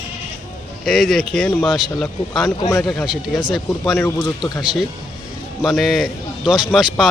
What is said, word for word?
এই দেখেন মাশাআল্লাহ খুব আনকমন একটা খাসি, ঠিক আছে, কুরবানির উপযুক্ত খাসি, মানে দশ মাস পার